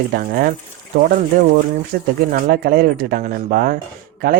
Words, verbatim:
தொடர்ந்து ஒரு நிமிஷத்துக்கு நல்லா கிளறி விட்டுட்டாங்க நண்பா. கிளறி